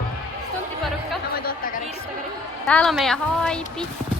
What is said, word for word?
Stuntiporukka. Mä voin tuottaa kariksi. Täällä on meidän haipi.